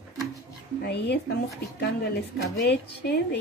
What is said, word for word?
Ahí estamos picando el escabeche de